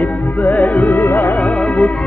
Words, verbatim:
Bella